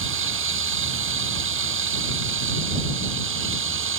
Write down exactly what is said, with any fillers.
(no speech)